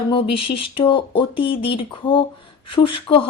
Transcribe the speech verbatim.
ধর্ম বিশিষ্ট অতি দীর্ঘ শুষ্ক